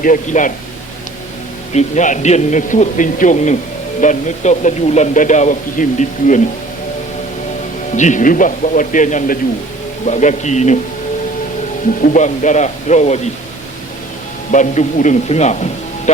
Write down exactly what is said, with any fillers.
Dia kilat Tutnya dia nesuat rincung ni dan netop laju lan dada wakihim di tuan jih rubah bawa dia nyan laju bagaki ni mukubang darah draw wajih bandung urang sengap